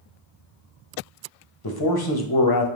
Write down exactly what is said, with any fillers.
The forces were at